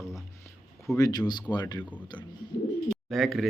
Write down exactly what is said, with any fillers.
খুবই জোস কোয়ালিটির কবুতর। ব্ল্যাক রে